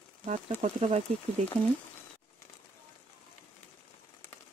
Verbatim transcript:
ভাতটা কতটা বাকি একটু দেখে নিই।